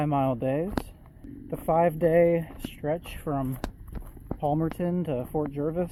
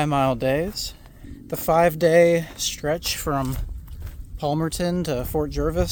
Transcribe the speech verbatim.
mile days. The five day stretch from Palmerton to Fort Jervis